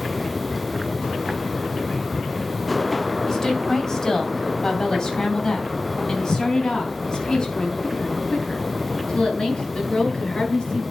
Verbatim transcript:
Stood quite still while Bella scrambled up, and he started off, his pace growing quicker and quicker, till at length the girl could hardly see